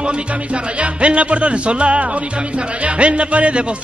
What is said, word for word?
con mi camisa rayada, en la puerta de Solá, con mi camisa rayada, en la pared de Boston.